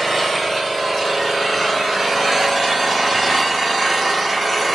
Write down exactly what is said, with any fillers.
(no speech)